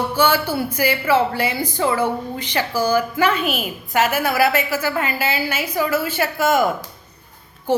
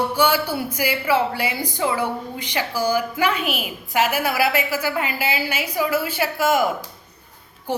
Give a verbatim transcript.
लोक तुमचे प्रॉब्लेम सोडवू शकत नाहीत. साधं नवरा बायकोचं भांडण नाही सोडवू शकत.